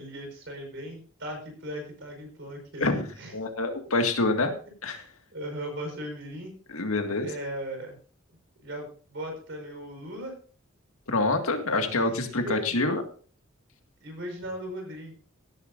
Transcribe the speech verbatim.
Ele distrair bem, tac, tac, tac, toque. O pastor, né? Uhum, o pastor Mirim. Beleza. É, já bota também o Lula. Pronto, acho que é autoexplicativo. E o Reginaldo Rodrigues.